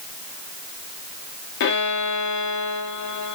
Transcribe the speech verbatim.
(no speech)